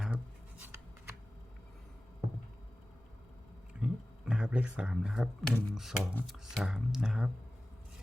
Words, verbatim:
นะครับนี่นะครับเลขสามนะครับหนึ่งสองสามนะครับ